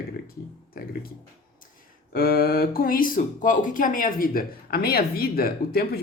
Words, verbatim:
Tegra aqui, tegra aqui. Uh, com isso, qual, o que, que é a meia-vida? A meia-vida, o tempo de